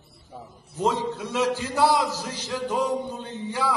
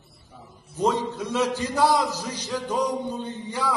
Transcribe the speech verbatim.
Voi clătina, zice Domnul, ea